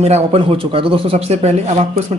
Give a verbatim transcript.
मेरा ओपन हो चुका है। तो दोस्तों सबसे पहले अब आपको इसमें